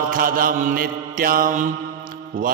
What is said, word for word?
अर्थदं नित्यं